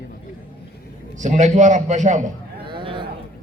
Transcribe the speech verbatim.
Si mnajua Rabb Mashamba?